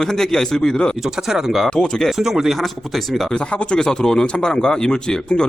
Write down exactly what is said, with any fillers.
현대기아 에스유브이들은 이쪽 차체라든가 도어 쪽에 순정 몰딩이 하나씩 붙어 있습니다. 그래서 하부 쪽에서 들어오는 찬바람과 이물질, 풍겨를